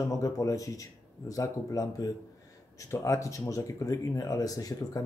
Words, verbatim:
Mogę polecić zakup lampy, czy to A T I, czy może jakiekolwiek inne, ale ze świetlówkami